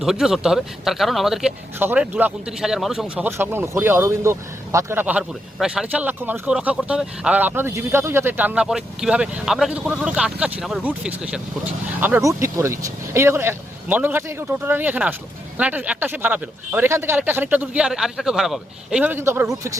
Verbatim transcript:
ধৈর্য ধরতে হবে। তার কারণ আমাদেরকে শহরের দু লাখ উনত্রিশ হাজার মানুষ এবং শহর সংলগ্ন খড়িয়া, অরবিন্দ, পাতকাটা, পাহাড়পুরে প্রায় সাড়ে চার লক্ষ মানুষকেও রক্ষা করতে হবে। আর আপনাদের জীবিকাতেও যাতে টান না পড়ে কীভাবে, আমরা কিন্তু কোনো টোটোকে আটকাচ্ছি না, আমরা রুট ফিক্সেশন করছি, আমরা রুট ঠিক করে দিচ্ছি। এই দেখুন মণ্ডলঘাট থেকে কেউ টোটোটা নিয়ে এখানে আসলো, না একটা একটা সে ভাড়া পেলো, আবার এখান থেকে আরেকটা খানিকটা দূর গিয়ে আরেকটাকে ভাড়া পাবে, এইভাবে কিন্তু আমরা রুট ফিক্সেশন